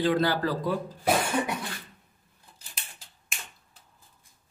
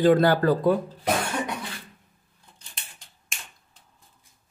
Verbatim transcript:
जोड़ना आप लोग को।